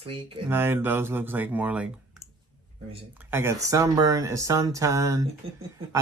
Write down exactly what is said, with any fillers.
sleek. And no, those looks like more like. Let me see. I got sunburn, a suntan. I